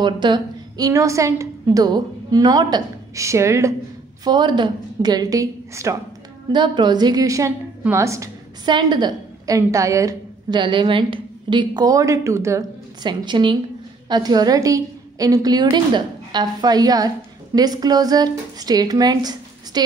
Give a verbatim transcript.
for the innocent though not shelled for the guilty. Stop. The prosecution must send the entire relevant record to the sanctioning authority, including the F I R, disclosure statements,